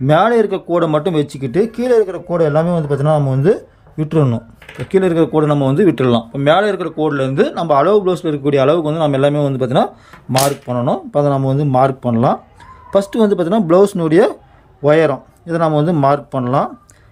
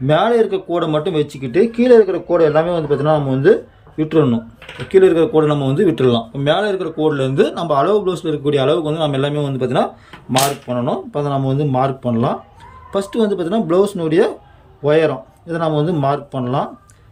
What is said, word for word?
மேலே இருக்க கோடை மட்டும் வச்சுக்கிட்டு கீழே இருக்கிற கோடை எல்லாமே வந்து பார்த்திங்கன்னா நம்ம வந்து விட்டுறணும். கீழே இருக்கிற கோடை நம்ம வந்து விட்டுடலாம். இப்போ மேலே இருக்கிற கோட்லேருந்து நம்ம அளவு ப்ளவுஸில் இருக்கக்கூடிய அளவுக்கு வந்து நம்ம எல்லாமே வந்து பார்த்திங்கன்னா மார்க் பண்ணணும். இப்போ அதை நம்ம வந்து மார்க் பண்ணலாம். ஃபஸ்ட்டு வந்து பார்த்திங்கன்னா ப்ளவுஸ்னுடைய உயரம் இதை நம்ம வந்து மார்க் பண்ணலாம்.